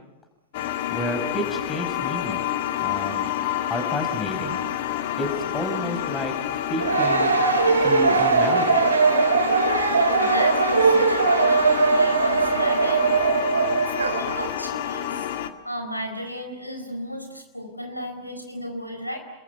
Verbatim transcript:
where pitch games meaning um, are fascinating. It's almost like speaking through a melody. Uh, Mandarin is the most spoken language in the world, right?